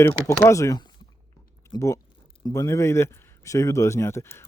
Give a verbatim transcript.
Ерику показую, бо, бо не вийде все відео зняти.